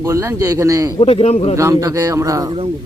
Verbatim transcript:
বললেন যে এখানে গোটা গ্রাম গ্রামটাকে আমরা